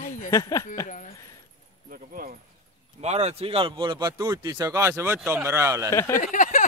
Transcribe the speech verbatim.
täiesti pöörane. Ma arvan, et sa igale poole batuuti ei saa kaasa võtta homme rajale.